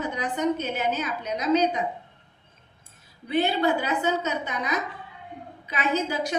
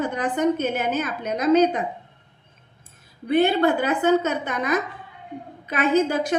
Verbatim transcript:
वीरभद्रासन केल्याने आपल्याला मिळतात। वीरभद्रासन करताना काही दक्ष